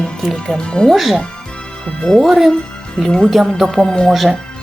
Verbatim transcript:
тільки може, хворим людям допоможе.